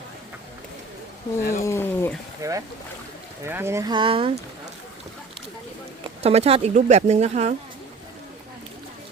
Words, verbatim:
นี่นี่นะคะธรรมชาติอีกรูปแบบหนึ่งนะคะ